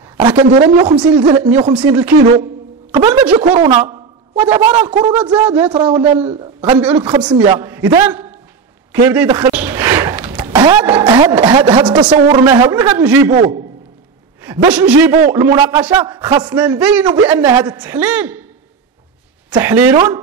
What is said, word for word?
راه كان دايره مية وخمسين الكيلو قبل ما تجي كورونا، ودابا راه الكورونا تزادت راه ولا غنبيعوا لك ب خمسمية. اذا كيبدا يدخل هاد هاد هاد هاد التصور النهوي اللي غادي نجيبوه باش نجيبوا المناقشه. خاصنا نبينوا بان هذا التحليل تحليل